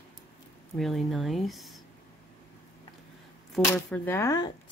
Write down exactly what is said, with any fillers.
Really nice. Four for that.